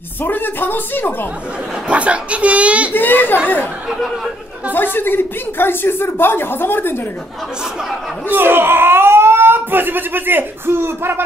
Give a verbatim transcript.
それで楽しいのかお前。バシャン、いてーいてーじゃねえよ。最終的にピン回収するバーに挟まれてんじゃねえか。何してんの。うわーブチブチブチ、ふーパラパラ。